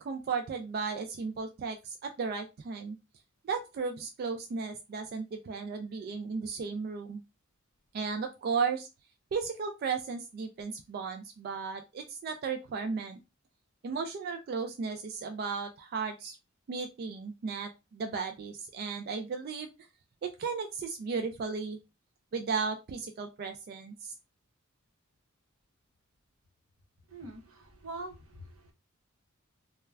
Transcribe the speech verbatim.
comforted by a simple text at the right time. That proves closeness doesn't depend on being in the same room. And of course, physical presence deepens bonds, but it's not a requirement. Emotional closeness is about hearts meeting, not the bodies, and I believe it can exist beautifully without physical presence. Hmm. Well,